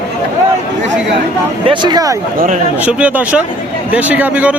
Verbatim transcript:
দেশি গাই। সুপ্রিয় দর্শক, দেশি গাভী গরু